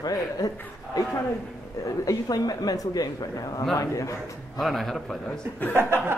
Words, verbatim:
Right? Are you trying to? Are you playing mental games right now? No, I don't know how to play those.